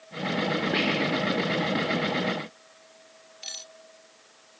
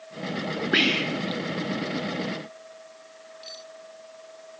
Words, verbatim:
B.